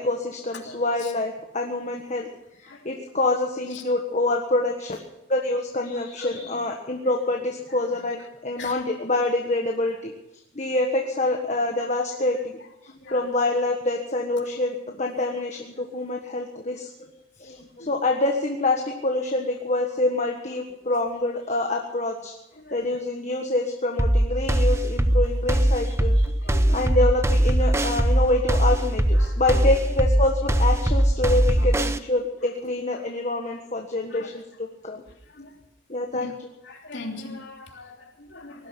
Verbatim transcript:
ecosystems, wildlife, and human health. Its causes include overproduction, reduced consumption, uh, improper disposal, and uh, non-biodegradability. The effects are uh, devastating, from wildlife deaths and ocean contamination to human health risks. So, addressing plastic pollution requires a multi-pronged uh, approach, reducing usage, promoting reuse, improving recycling, and developing inno- uh, innovative alternatives. By taking responsible actions today, we can ensure a cleaner environment for generations to come. Yeah, Yeah. thank you. Thank you.